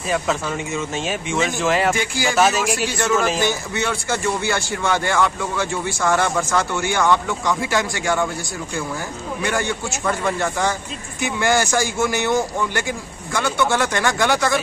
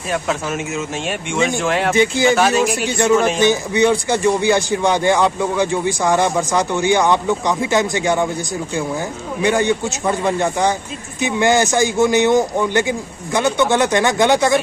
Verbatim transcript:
अब परेशान होने की जरूरत नहीं है। व्यूअर्स जो है देखिए, बता देंगे कि जरूरत नहीं, व्यूअर्स का जो भी आशीर्वाद है, आप लोगों का जो भी सहारा, बरसात हो रही है, आप लोग काफी टाइम से ग्यारह बजे से रुके हुए हैं। मेरा ये कुछ फर्ज बन जाता है कि मैं ऐसा ईगो नहीं हूँ, लेकिन गलत तो गलत है ना। गलत अगर